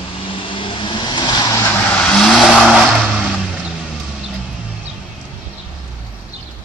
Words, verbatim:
(no speech)